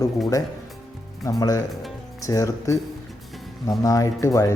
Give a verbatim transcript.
കൂടെ നമ്മൾ ചേർത്ത് നന്നായിട്ട് വഴ